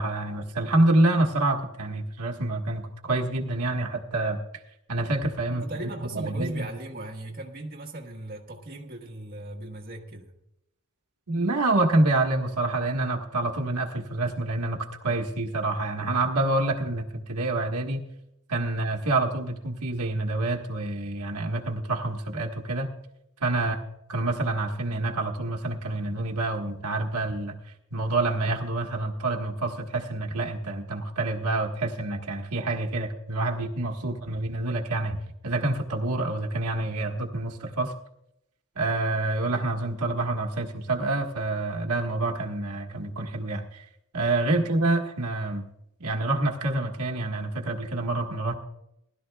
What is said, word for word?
آه، بس الحمد لله انا الصراحه كنت يعني في الرسم كان كنت كويس جدا يعني، حتى انا فاكر في ايام الفصول وتقريبا كنا اصلا ما كانوش بنمد. بيعلموا، يعني كان بيدي مثلا التقييم بال- بالمزاج كده. لا هو كان بيعلمه صراحه، لان انا كنت على طول بنقفل في الرسم، لان انا كنت كويس فيه صراحه يعني. انا حابب اقول لك ان في ابتدائي واعدادي كان في على طول بتكون في زي ندوات، ويعني اماكن بتروحها مسابقات وكده. فانا كانوا مثلا عارفين هناك على طول، مثلا كانوا ينادوني بقى، وانت عارف بقى الموضوع لما ياخدوا مثلا طالب من فصل، تحس انك لا انت انت مختلف بقى، وتحس انك يعني في حاجه كده، الواحد بيكون مبسوط لما بينادوا لك يعني، اذا كان في الطابور او اذا كان يعني ياخدوك من وسط الفصل. آه يقول لك احنا عاوزين طالب احمد عبد السيد في مسابقه، فده الموضوع كان كان بيكون حلو يعني. آه غير كده احنا يعني رحنا في كذا مكان، يعني انا فاكر قبل كده مره كنا رحنا